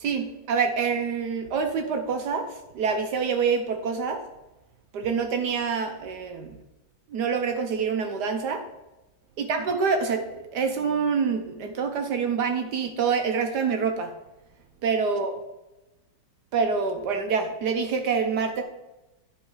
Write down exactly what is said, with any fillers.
Sí, a ver, el, hoy fui por cosas, le avisé, oye, voy a ir por cosas, porque no tenía, eh, no logré conseguir una mudanza, y tampoco, o sea, es un, en todo caso sería un vanity y todo el resto de mi ropa, pero, pero, bueno, ya, le dije que el martes